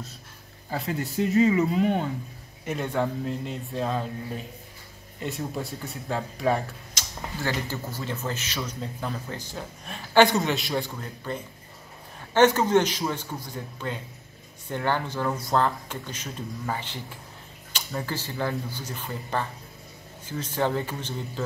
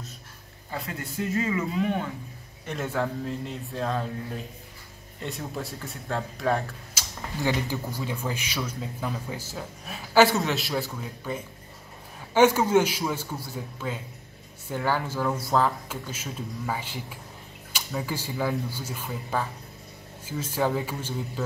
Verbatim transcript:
afin de séduire le monde et les amener vers lui. Et si vous pensez que c'est de la blague, vous allez découvrir des vraies choses maintenant, mes frères et sœurs. Est-ce que vous êtes chaud? Est-ce que vous êtes prêts? Est-ce que vous êtes chaud? Est-ce que vous êtes prêts? C'est là nous allons voir quelque chose de magique. Mais que cela ne vous effraie pas. Si vous savez que vous aurez peur,